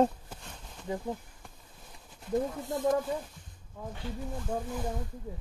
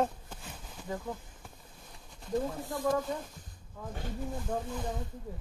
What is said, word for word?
देखो देखो कितना बर्फ है और सीधी में डर नहीं रहा हूँ, ठीक है।